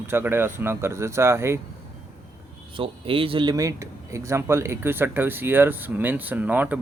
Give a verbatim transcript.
तुमच्याकडे असणं गरजेचं आहे. सो एज लिमिट एक्झाम्पल एकवीस अठ्ठावीस इयर्स मीन्स नॉट